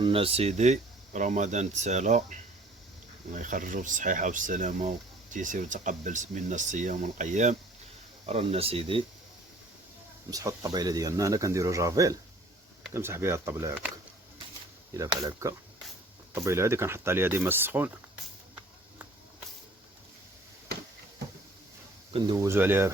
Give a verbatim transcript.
قلنا سيدي رمضان تسالى، الله يخرجوا بالصحيحه والسلامه والتيسير وتقبل منا الصيام والقيام. رانا سيدي نمسحوا الطبيله ديالنا، هنا كنديروا جافيل كنمسح بها الطبله هكا، الا بحال هكا. الطبيله هذه كنحط عليها ديما السخون، كندوزو عليها